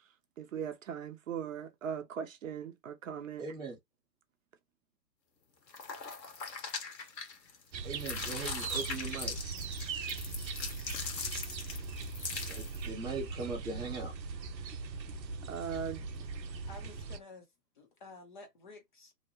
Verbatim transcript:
if we have time for a question or comment. Amen. Amen. Go ahead and open your mic. They might come up to hang out. Uh, I was going to uh, let Rick